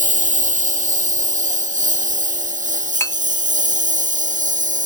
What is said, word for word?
(no speech)